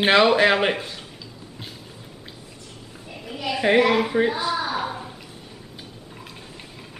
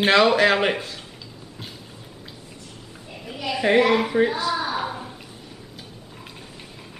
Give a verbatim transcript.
No, Alex. Hey, little Fritz.